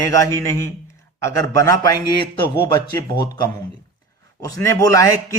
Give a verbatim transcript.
बनेगा ही नहीं, अगर बना पाएंगे तो वो बच्चे बहुत कम होंगे। उसने बोला है कि